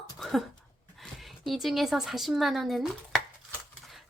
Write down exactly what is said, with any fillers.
이 중에서 사십만 원은